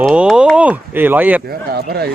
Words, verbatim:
โอ้เอ้ร้อยเอ็ด